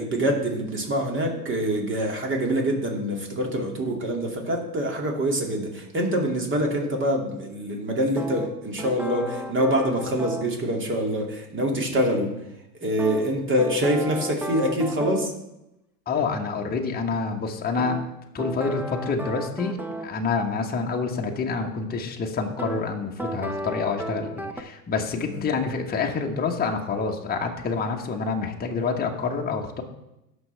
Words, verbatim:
بجد اللي بنسمعه هناك جا- حاجه جميله جدا في تجاره العطور والكلام ده، فكانت حاجه كويسه جدا. انت بالنسبه لك انت بقى المجال اللي انت ان شاء الله ناوي بعد ما تخلص جيش كده ان شاء الله ناوي تشتغله، اه، انت شايف نفسك فيه اكيد خلاص؟ اه انا اوريدي، انا بص، انا طول فتره فتره دراستي، انا مثلا اول سنتين انا ما كنتش لسه مقرر انا المفروض هختار ايه او اشتغل ايه. بس جيت يعني في, في اخر الدراسه انا خلاص قعدت كده مع نفسي وان انا محتاج دلوقتي اقرر او اختار